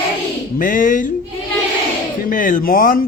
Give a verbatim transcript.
Male, female, mon